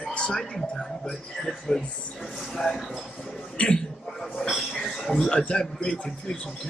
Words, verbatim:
exciting time, but it was a time of great confusion.